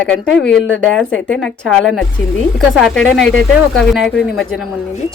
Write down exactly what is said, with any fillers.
ఎందుకంటే వీళ్ళ డాన్స్ అయితే నాకు చాలా నచ్చింది. ఇక సాటర్డే నైట్ అయితే ఒక వినాయకుడి నిమజ్జనం ఉంది.